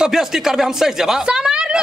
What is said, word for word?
तो बेइज्जती करबे हम सही जबा।